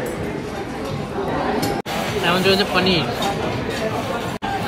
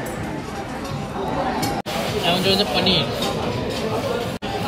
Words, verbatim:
এখন চলছে পনির।